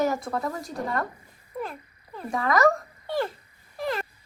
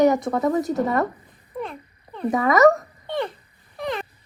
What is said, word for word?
যাচ্ছ কথা বলছি তো, দাঁড়াও দাঁড়াও।